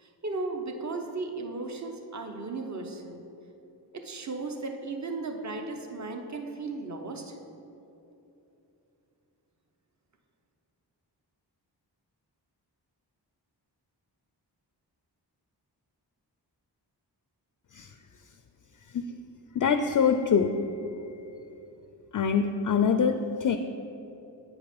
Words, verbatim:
You know, because the emotions are universal, it shows that even the brightest mind can feel lost. That's so true. And another thing